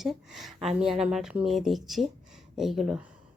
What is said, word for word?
আমি আর আমার মেয়ে দেখছি এইগুলো।